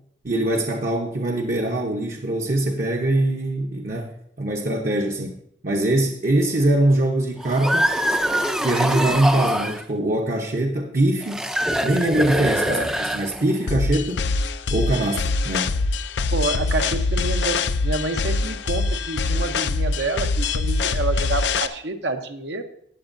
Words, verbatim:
e ele vai descartar algo que vai liberar o lixo para você, você pega e, e, né? É uma estratégia, assim. Mas esse, esses eram os jogos de carta que a gente jogava em casa, né? Tipo, ou a cacheta, pife, nem lembro de festa, mas pife, cacheta ou canastra, né? Pô, a cacheta minha, minha mãe sempre me conta que uma vizinha dela, que quando ela jogava cacheta, a dinheiro,